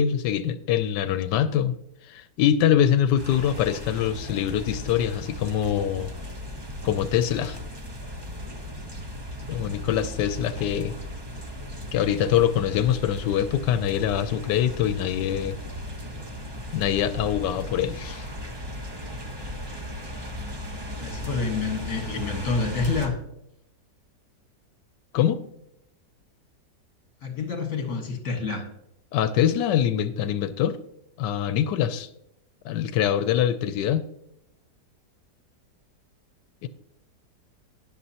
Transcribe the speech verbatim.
seguir el anonimato y tal vez en el futuro aparezcan los libros de historia, así como, como Tesla, como Nicolás Tesla, que, que ahorita todos lo conocemos, pero en su época nadie le daba su crédito y nadie, nadie abogaba por él. ¿Ese fue el, inven- el inventor de Tesla? ¿Cómo? ¿A qué te referís cuando decís Tesla? A Tesla, al, inven- al inventor, a Nicolás, al creador de la electricidad.